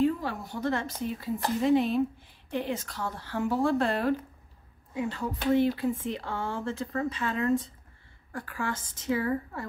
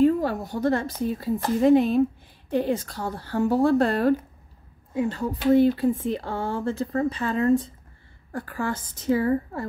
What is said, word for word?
I will hold it up so you can see the name. It is called Humble Abode, and hopefully you can see all the different patterns across here. I